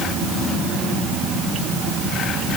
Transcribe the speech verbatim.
(no speech)